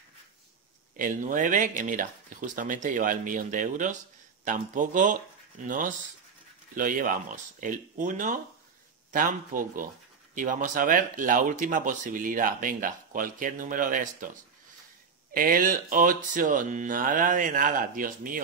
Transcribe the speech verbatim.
El nueve, que mira, que justamente lleva el millón de euros, tampoco nos lo llevamos. El uno, tampoco. Y vamos a ver la última posibilidad. Venga, cualquier número de estos. El ocho, nada de nada, Dios mío.